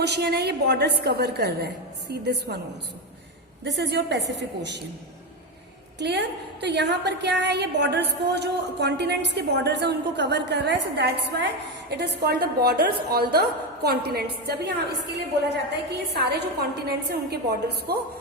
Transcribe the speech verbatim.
Ocean है, ये borders cover कर रहा है. See this one also, this is your Pacific ocean. Clear? तो यहाँ पर क्या है, ये बॉर्डर्स को, जो कॉन्टिनेंट्स के बॉर्डर्स है उनको कवर कर रहा है. So that's why it is called the borders all the continents. जब यहाँ इसके लिए बोला जाता है कि ये सारे जो कॉन्टिनेंट्स हैं उनके बॉर्डर्स को